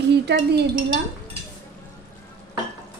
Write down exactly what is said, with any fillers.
ঘিটা দিয়ে দিলাম।